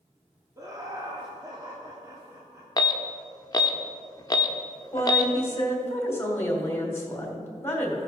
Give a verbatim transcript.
Why, he said, that is only a landslide, not an